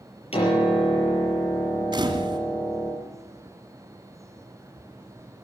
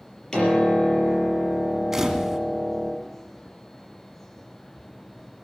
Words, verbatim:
(no speech)